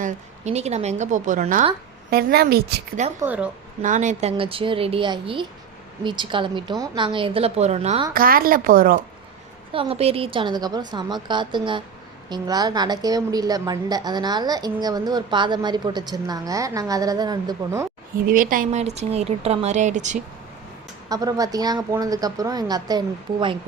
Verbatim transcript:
இன்றைக்கி நம்ம எங்கே போக போகிறோன்னா மெரினா பீச்சுக்கு தான் போகிறோம். நானே தங்கச்சியும் ரெடியாகி பீச்சு கிளம்பிட்டோம். நாங்கள் எதில் போகிறோன்னா காரில் போகிறோம். ஸோ அங்கே போய் ரீச் ஆனதுக்கப்புறம் செம காற்றுங்க, எங்களால் நடக்கவே முடியல மண்டை. அதனால் இங்கே வந்து ஒரு பாதை மாதிரி போட்டு வச்சுருந்தாங்க, நாங்கள் அதில் தான் நடந்து போனோம். இதுவே டைம் ஆகிடுச்சுங்க, இருட்டுற மாதிரி ஆகிடுச்சு. அப்புறம் பார்த்திங்கன்னா அங்கே போனதுக்கப்புறம் எங்கள் அத்தை எனக்கு பூ வாங்கி